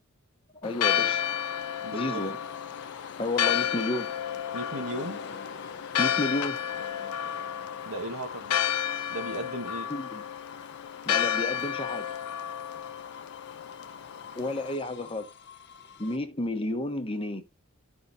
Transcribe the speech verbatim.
ايوه يا باشا. زيزو. اه والله مية مليون. مية مليون؟ مية مليون. ده ايه الهطل ده؟ ده بيقدم ايه؟ لا لا بيقدمش حاجه ولا اي حاجه خالص. مية مليون جنيه.